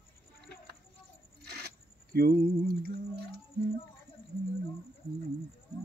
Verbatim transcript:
क्यों